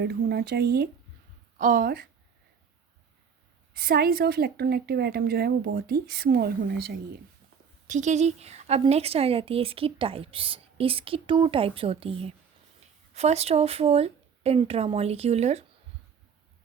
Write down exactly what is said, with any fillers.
होना चाहिए और साइज़ ऑफ इलेक्ट्रोनेगेटिव एटम जो है वो बहुत ही स्मॉल होना चाहिए। ठीक है जी। अब नेक्स्ट आ जाती है इसकी टाइप्स। इसकी टू टाइप्स होती हैं। First of all intramolecular